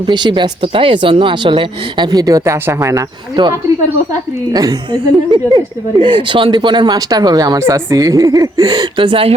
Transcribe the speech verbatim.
বেশি ব্যস্ততা এজন্য আসলে ভিডিওতে আসা হয় না। তো সন্দীপনের মাস্টার হবে আমার চাচি। তো যাই